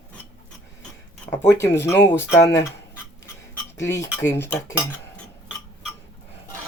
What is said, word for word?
А потім знову стане клейким таким.